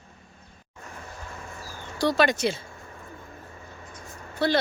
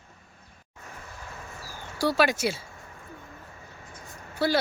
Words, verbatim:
तू पडशील.